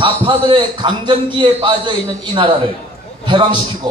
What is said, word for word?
좌파들의 강점기에 빠져있는 이 나라를 해방시키고